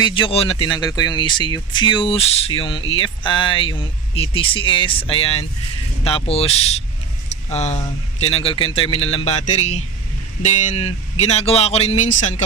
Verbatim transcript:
video ko na tinanggal ko yung E C U fuse, yung E F I, yung E T C S, ayan. Tapos uh, tinanggal ko yung terminal ng battery. Then ginagawa ko rin minsan